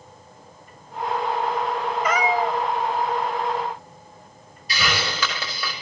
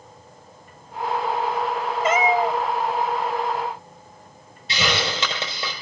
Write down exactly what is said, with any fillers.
(no speech)